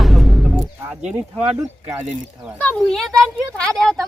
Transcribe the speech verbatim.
આજે નહીં થવાડું કાલે નહીં થવાડું તો મુએ તાન થયું થા દે